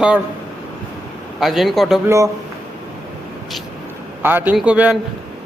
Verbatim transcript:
sir આ જીનકો ઢબલો, આ ટિંકુબેન,